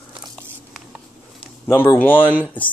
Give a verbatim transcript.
Number one, it's